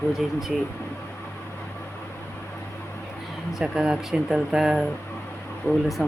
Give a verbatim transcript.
పూజించి చక్కగా అక్షింతలతో పూలు